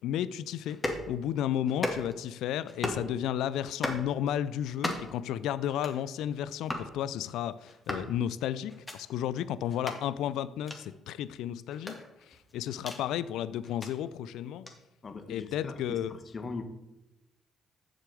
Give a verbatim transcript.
Mais tu t'y fais. Au bout d'un moment, tu vas t'y faire et ça devient la version normale du jeu. Et quand tu regarderas l'ancienne version, pour toi, ce sera euh, nostalgique. Parce qu'aujourd'hui, quand on voit la un point vingt-neuf, c'est très très nostalgique. Et ce sera pareil pour la deux point zéro prochainement. Ah bah, et peut-être que... que